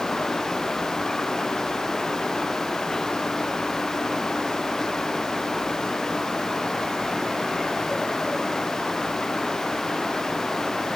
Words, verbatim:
(no speech)